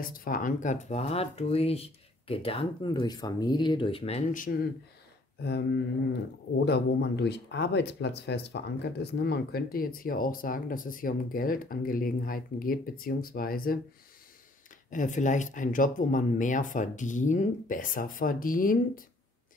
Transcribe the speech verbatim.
fest verankert war durch Gedanken, durch Familie, durch Menschen ähm, oder wo man durch Arbeitsplatz fest verankert ist. Ne? Man könnte jetzt hier auch sagen, dass es hier um Geldangelegenheiten geht, beziehungsweise äh, vielleicht ein Job, wo man mehr verdient, besser verdient.